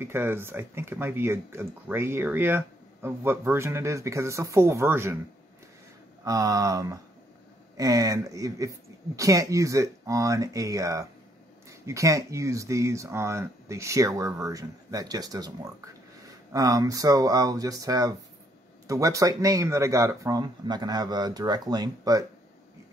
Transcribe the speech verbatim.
because I think it might be a, a gray area of what version it is, because it's a full version. Um, and if, if you can't use it on a, uh, you can't use these on the shareware version. That just doesn't work. Um, so I'll just have the website name that I got it from. I'm not going to have a direct link, but